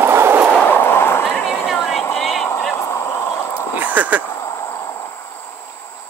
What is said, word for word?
I don't even know what I did, but it was cool.